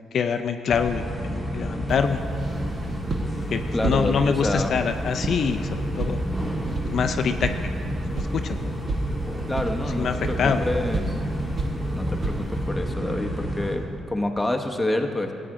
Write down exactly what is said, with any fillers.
quedarme claro de que tengo que levantarme. Que pues, claro, no, no me gusta sea... estar así, sobre todo más ahorita que lo escucho. Claro, no, sí no me ha afectado. Te preocupes, no te preocupes por eso, David, porque como acaba de suceder, pues